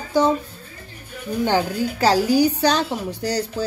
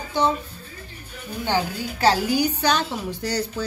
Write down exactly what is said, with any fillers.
una rica lisa, como ustedes pueden